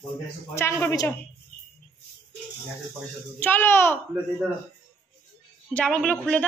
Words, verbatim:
চান করবি চল চলো জামাগুলো খুলে দাও।